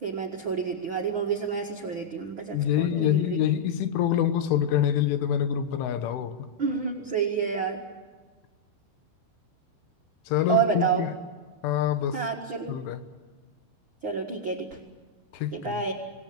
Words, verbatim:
फिर मैं तो छोड़ ही देती हूँ, आधी मूवीज तो मैं ऐसे छोड़ देती हूँ, चल छोड़ यही यही देंगे। यही इसी प्रॉब्लम को सोल्व करने के लिए तो मैंने ग्रुप बनाया था वो। सही है यार। चलो और ठीक बताओ। है। हाँ बस हाँ चलो। चल रहा है। चलो ठीक है, ठीक ठीक है, ठीक है। बाय।